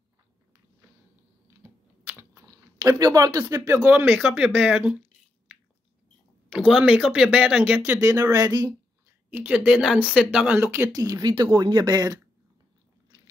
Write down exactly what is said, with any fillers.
If you want to sleep, you go and make up your bed. Go and make up your bed and get your dinner ready. Eat your dinner and sit down and look your T V to go in your bed.